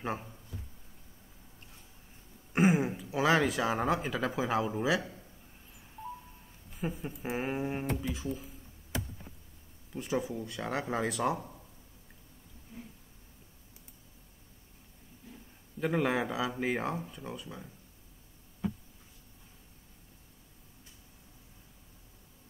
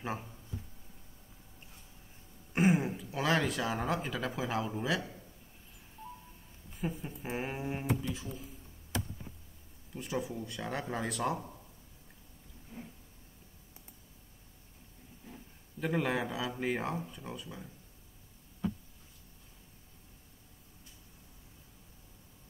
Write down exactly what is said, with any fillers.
နော် online နေရှာတာနော် internet ဖွင့်ထားဖို့လိုတယ်ပြီးဖူး booster ဖူးရှာတာခဏလေးစောင့် internet လိုင်းကအားနေအောင်ကျွန်တော်ဆိုမှ